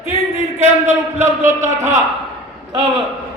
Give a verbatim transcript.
तीन दिन के अंदर उपलब्ध होता था। अब